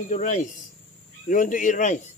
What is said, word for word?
To rice. You want to eat rice?